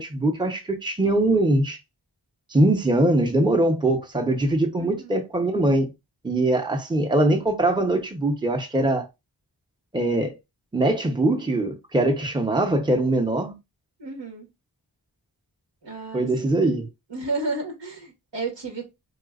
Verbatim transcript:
notebook, eu acho que eu tinha uns quinze anos, demorou um pouco, sabe? Eu dividi por muito Uhum. tempo com a minha mãe. E, assim, ela nem comprava notebook, eu acho que era netbook, que era o que chamava, que era um menor, Uhum. Ah, foi desses sim. aí. Eu tive.